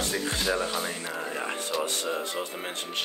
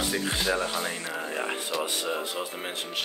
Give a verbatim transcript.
Hartstikke gezellig, alleen uh, ja, zoals, uh, zoals de mensen misschien